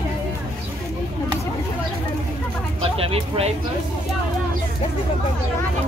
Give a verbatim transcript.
But can we pray first?